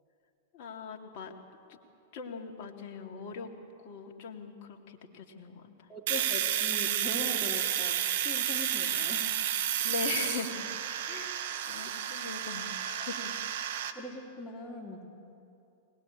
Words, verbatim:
아 마 좀 좀 맞아요. 어렵고 좀 그렇게 느껴지는 것 같아요. 어쩔 수 없이 배워야 되니까 쉬운 편이신가 봐요. 네. 맞습니다. 그러셨구나.